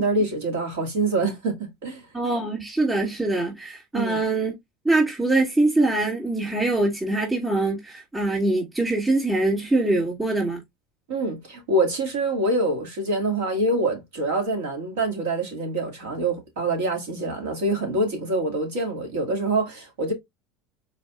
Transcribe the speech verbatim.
段历史觉得好心酸。哦，是的，是的，嗯。嗯，那除了新西兰，你还有其他地方啊，你就是之前去旅游过的吗？嗯，我其实我有时间的话，因为我主要在南半球待的时间比较长，就澳大利亚、新西兰的，所以很多景色我都见过。有的时候我就